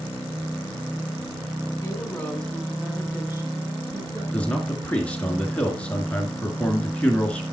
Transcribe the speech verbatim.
Does not the priest on the hill sometimes perform the funeral